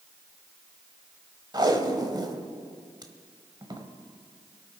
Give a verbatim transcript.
(no speech)